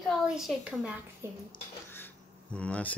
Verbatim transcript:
Ollie should come back soon. Unless